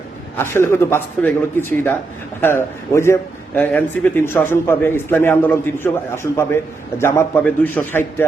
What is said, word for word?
আসলে কিন্তু বাস্তবে এগুলো কিছুই না। ওই যে এনসিপি তিনশো আসন পাবে, ইসলামী আন্দোলন তিনশো আসন পাবে, জামাত পাবে দুইশো ষাটটা,